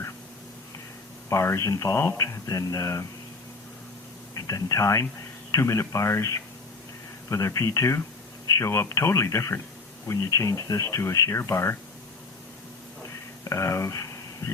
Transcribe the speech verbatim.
bars involved than, uh, than time. Two-minute bars with our P two show up totally different when you change this to a share bar. Uh,